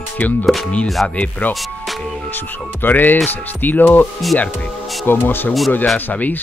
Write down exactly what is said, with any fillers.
edición dos mil A D Pro, eh, sus autores, estilo y arte. Como seguro ya sabéis,